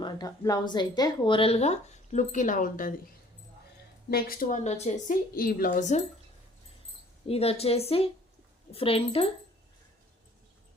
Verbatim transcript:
అన్నమాట. బ్లౌజ్ అయితే ఓవరాల్గా లుక్ ఇలా ఉంటుంది. నెక్స్ట్ వన్ వచ్చేసి ఈ బ్లౌజ్, ఇది వచ్చేసి ఫ్రంట్